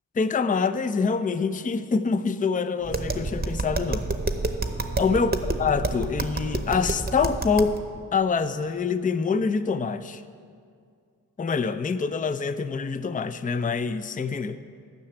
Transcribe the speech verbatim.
Tem camadas, realmente, mas não era a lasanha que eu tinha pensado, não. O meu prato, ele, as, tal qual a lasanha, ele tem molho de tomate. Ou melhor, nem toda lasanha tem molho de tomate, né? Mas você entendeu.